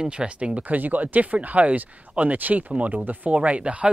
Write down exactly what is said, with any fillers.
Interesting because you've got a different hose on the cheaper model, the four eight. The hose